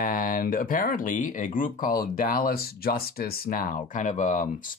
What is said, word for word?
And apparently a group called Dallas Justice Now, kind of a